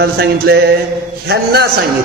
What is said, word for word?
सांगितलंय ह्यांना सांगितलं